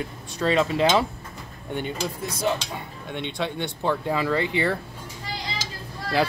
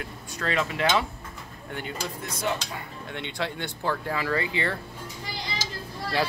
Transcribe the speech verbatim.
straight up and down, and then you lift this up, and then you tighten this part down right here. And that's